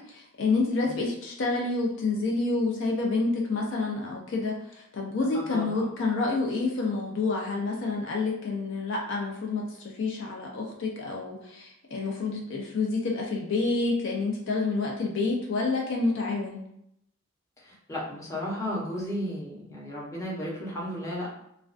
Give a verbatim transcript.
إن أنتِ دلوقتي بقيتِ بتشتغلي وبتنزلي وسايبة بنتِك مثلًا أو كده، طب جوزِك كان و آه. كان رأيه إيه في الموضوع؟ هل مثلًا قال لِك إن لأ المفروض ما تصرفيش على أختِك أو المفروض الفلوس دي تبقى في البيت لإن أنتِ بتاخدي من وقت البيت والّا كان متعاون؟ لأ، بصراحة جوزي يعني ربنا يبارك له الحمد لله لأ،